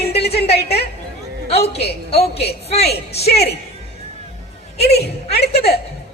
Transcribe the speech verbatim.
Intelligent ആയിട്ട് okay okay fine ശരി. ഇനി അടുത്തത്